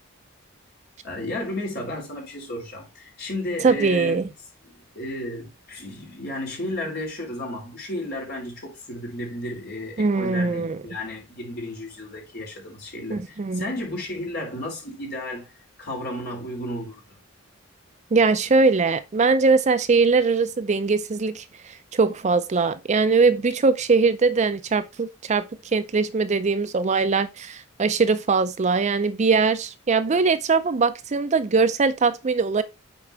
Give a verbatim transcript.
Eee, ya, Rümeysa, ben sana bir şey soracağım. Şimdi, eee, Tabii. s eee, yani, şehirlerde yaşıyoruz ama bu şehirler bence çok sürdürülebilir, eee, ekoller değil. Hımm. Yani, yirmi birinci yüzyıldaki yaşadığımız Hı şehirler. hı. Sence bu şehirler nasıl ideal kavramına uygun olurdu? Ya, şöyle, bence mesela şehirler arası dengesizlik çok fazla. Yani ve birçok şehirde de, hani, çarpık çarpık kentleşme dediğimiz olaylar aşırı fazla. Yani bir yer ya, böyle etrafa baktığımda görsel tatmin ola